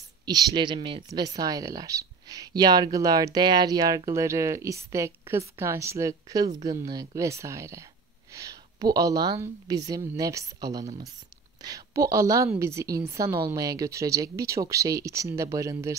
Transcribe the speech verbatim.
işlerimiz vesaireler. Yargılar, değer yargıları, istek, kıskançlık, kızgınlık vesaire. Bu alan bizim nefs alanımız. Bu alan bizi insan olmaya götürecek birçok şeyi içinde barındırsa